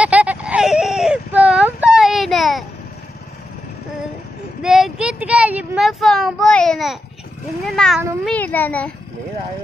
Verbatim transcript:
പോയി ഇമ്മ ഫോൺ പോയനെ ഇന്ന് നാണുമ്മ ഇല്ലനെ